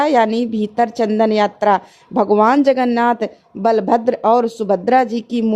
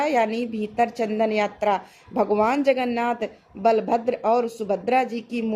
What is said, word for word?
यानी भीतर चंदन यात्रा भगवान जगन्नाथ, बलभद्र और सुभद्रा जी की